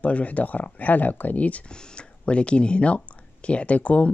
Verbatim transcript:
باج وحده اخرى بحال هكا نيت، ولكن هنا كيعطيكم